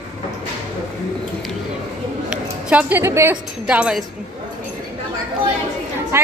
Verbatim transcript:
সবচেয়ে বেস্ট ডাব আইসক্রিম।